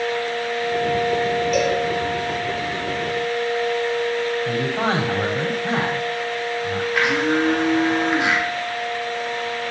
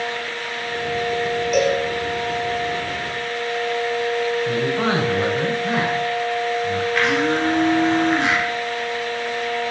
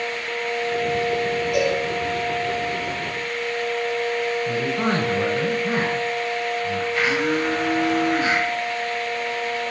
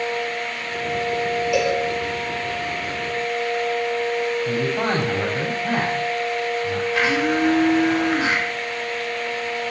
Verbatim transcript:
Can be fun, however, fast.